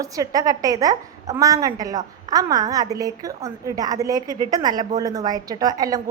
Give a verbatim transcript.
മുറിച്ചിട്ട് കട്ട് ചെയ്ത് മാങ്ങ ഉണ്ടല്ലോ, ആ മാങ്ങ അതിലേക്ക് ഇടുക. അതിലേക്ക് ഇട്ടിട്ട് നല്ലപോലെ ഒന്ന് വഴറ്റിട്ടോ എല്ലാം